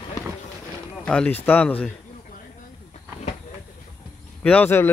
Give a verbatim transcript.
alistándose. Cuidado, se le